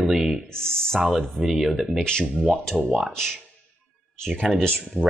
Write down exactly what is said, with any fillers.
really solid video that makes you want to watch. So you're kind of just